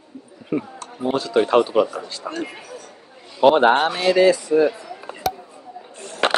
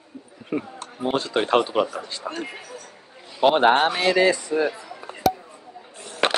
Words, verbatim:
もうちょっとタウトプラッターでした。ここダメです。